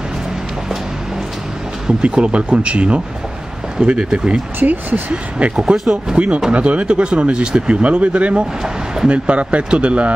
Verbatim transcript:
un piccolo balconcino, lo vedete qui? Sì, sì, sì. Ecco, questo qui no, naturalmente questo non esiste più, ma lo vedremo nel parapetto della